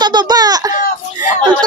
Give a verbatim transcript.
pababa.